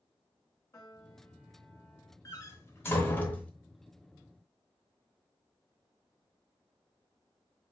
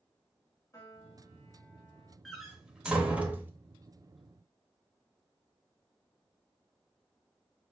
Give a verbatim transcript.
(no speech)